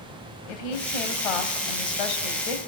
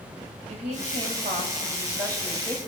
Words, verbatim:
If he came across, especially this